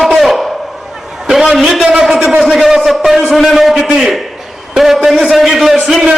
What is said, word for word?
तेव्हा मी त्यांना प्रतिप्रश्न केला सत्तावीस गुन्हे नऊ किती, तेव्हा त्यांनी सांगितलं शून्य.